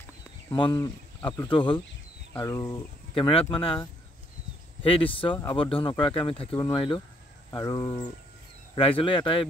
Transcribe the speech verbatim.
মন আপ্লুত হ'ল আৰু কেমেৰাত মানে সেই দৃশ্য আবদ্ধ নকৰাকৈ আমি থাকিব নোৱাৰিলোঁ আৰু ৰাইজলৈ এটাই